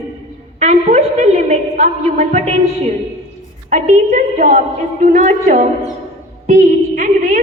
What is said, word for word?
and push the limits of human potential. A teacher's job is to nurture, teach and raise